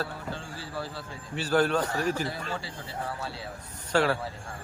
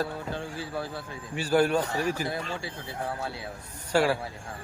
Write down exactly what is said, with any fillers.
वीस बावीस वाजता वीस बावीस वाजता येतील मोठे छोटे सगळं